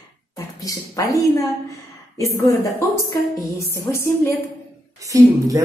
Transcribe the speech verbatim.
Так пишет Полина из города Омска, ей всего семь лет. Фильм для